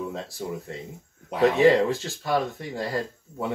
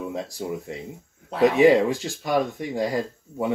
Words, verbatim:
and that sort of thing. Wow. But yeah, it was just part of the thing. They had one